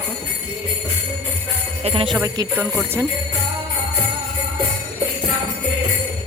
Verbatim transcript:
দেখো এখানে সবাই কীর্তন করছেন।